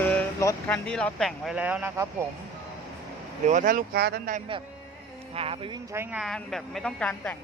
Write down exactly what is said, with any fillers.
รถคันที่เราแต่งไว้แล้วนะครับผมหรือว่าถ้าลูกค้าท่านใดแบบหาไปวิ่งใช้งานแบบไม่ต้องการแต่ง